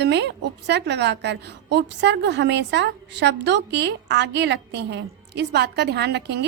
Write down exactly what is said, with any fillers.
में उपसर्ग लगाकर। उपसर्ग हमेशा शब्दों के आगे लगते हैं, इस बात का ध्यान रखेंगे।